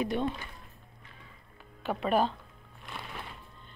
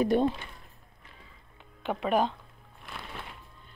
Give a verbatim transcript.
ಇದು ಕಪಡ